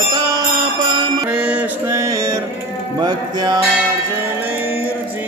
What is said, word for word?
तापमरेष्णैर्भक्त्यार्जनैर्जी